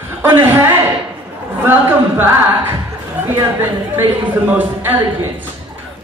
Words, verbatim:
And hey, welcome back. We have been making the most elegant,